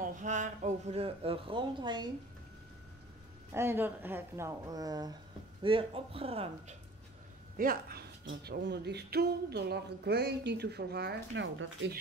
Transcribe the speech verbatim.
al haar over de uh, grond heen. En dat heb ik nou uh, weer opgeruimd. Ja, dat is onder die stoel, daar lag ik weet niet hoeveel haar. Nou, dat is